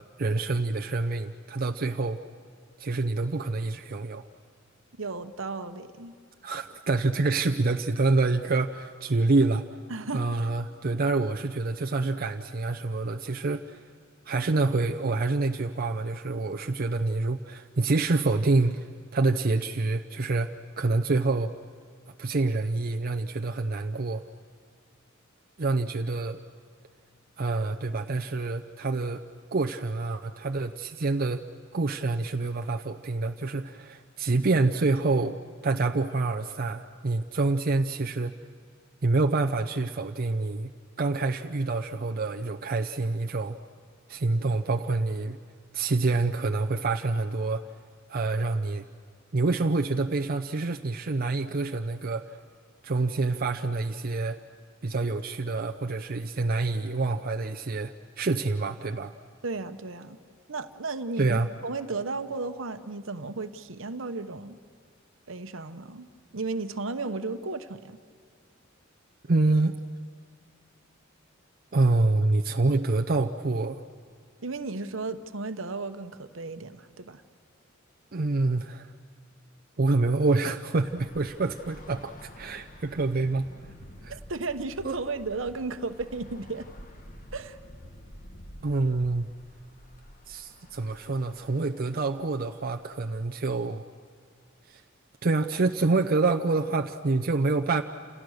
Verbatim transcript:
人生、你的生命，它到最后，其实你都不可能一直拥有。有道理。但是这个是比较极端的一个举例了，啊、对。但是我是觉得，就算是感情啊什么的，其实还是那回，我还是那句话嘛，就是我是觉得你如你即使否定它的结局，就是可能最后不尽人意，让你觉得很难过，让你觉得，呃，对吧？但是它的过程啊，它的期间的故事啊，你是没有办法否定的。就是即便最后大家不欢而散，你中间其实你没有办法去否定你刚开始遇到时候的一种开心，一种心动，包括你期间可能会发生很多，呃，让你你为什么会觉得悲伤？其实你是难以割舍那个中间发生的一些比较有趣的，或者是一些难以忘怀的一些事情吧，对吧？对呀，对呀。那那你对呀，从未得到过的话，你怎么会体验到这种悲伤呢？因为你从来没有过这个过程呀。嗯，哦，你从未得到过，因为你是说从未得到过更可悲一点嘛，对吧？嗯，我可没有，我我没有说从未得到过，有可悲吗？对呀，你说从未得到更可悲一点。嗯，怎么说呢？从未得到过的话，可能就对啊。其实从未得到过的话，你就没有办